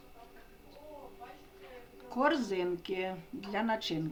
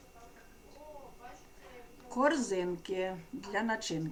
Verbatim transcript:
Корзинки для начинки.